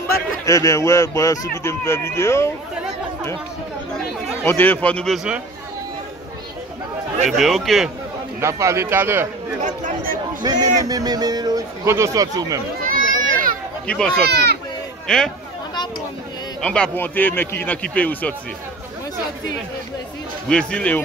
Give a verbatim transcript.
Eh bien, ouais, bon, ceux qui me faire vidéo. Hein? On téléphone nous besoin? Eh bien, ok. On a parlé tout à l'heure. Mais, mais, mais, mais, mais, quand on sort tout même? Qui va sortir? Hein? On va prendre, mais qui, qui paye ou sortir? Brésil et